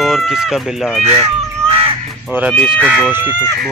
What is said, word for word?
और किसका बिल्ला आ गया और अभी इसको गोश्त की खुशबू